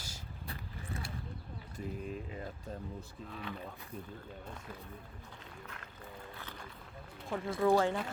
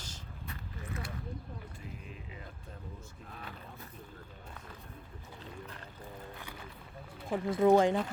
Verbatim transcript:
Det er der måske nok det her. คนรวยนะคะ